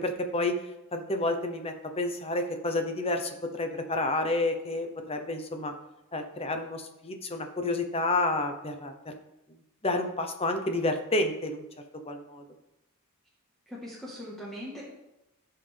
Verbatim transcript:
perché poi tante volte mi metto a pensare che cosa di diverso potrei preparare, che potrebbe insomma, ehm, creare uno sfizio, una curiosità per per dare un pasto anche divertente in un certo qual modo. Capisco assolutamente.